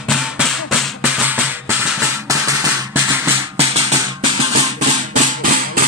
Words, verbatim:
(no speech)